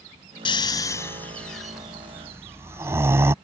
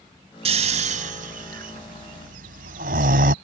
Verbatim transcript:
(no speech)